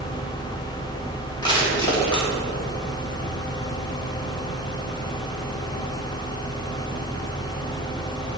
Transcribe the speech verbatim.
(no speech)